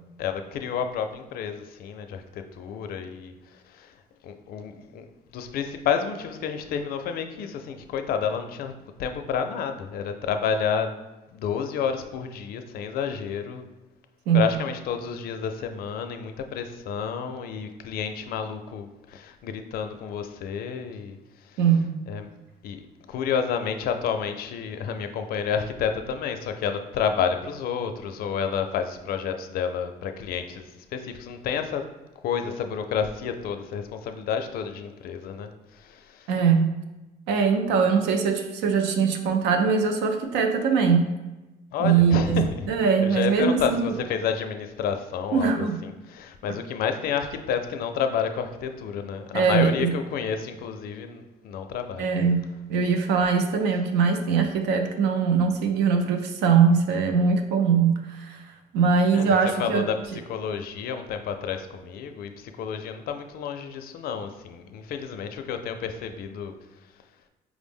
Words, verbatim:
ela criou a própria empresa, assim, né, de arquitetura e um, um, um dos principais motivos que a gente terminou foi meio que isso, assim, que coitada, ela não tinha tempo pra nada, era trabalhar doze horas por dia, sem exagero, Sim. praticamente todos os dias da semana, e muita pressão, e cliente maluco gritando com você, e, Sim. é, e curiosamente, atualmente, a minha companheira é arquiteta também, só que ela trabalha para os outros, ou ela faz os projetos dela para clientes específicos, não tem essa coisa, essa burocracia toda, essa responsabilidade toda de empresa, né? É. É, então, eu não sei se eu, te- se eu já tinha te contado, mas eu sou arquiteta também. Olha, E, mas, é, eu já mas ia mesmo perguntar se você assim, fez administração, algo assim. Mas o que mais tem é arquiteto que não trabalha com arquitetura, né? A maioria que eu é, conheço, inclusive, não trabalha. é, eu ia falar isso também. O que mais tem é arquiteto que não, não seguiu na profissão. Isso é muito comum. É, Mas eu você acho que falou da eu. que- psicologia um tempo atrás comigo, e psicologia não está muito longe disso não, assim. Infelizmente o que eu tenho percebido